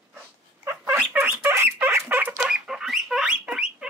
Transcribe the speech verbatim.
(no speech)